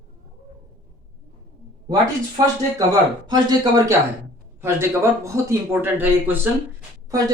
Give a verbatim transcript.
What is first day cover? First day cover क्या है? First day cover बहुत ही important है ये क्वेश्चन। फर्स्ट